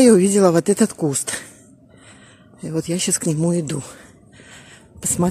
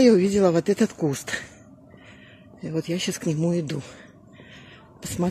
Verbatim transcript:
Я увидела вот этот куст. И вот я сейчас к нему иду. Посмотрите.